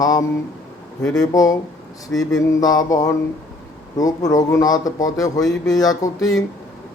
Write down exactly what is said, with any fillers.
हम ফিরিব শ্রী বৃন্দাবন, রূপ রঘুনাথ পদে হইবে আকুতি।